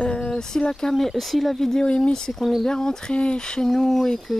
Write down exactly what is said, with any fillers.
Euh, si, la camé si la vidéo est mise, c'est qu'on est bien rentré chez nous et que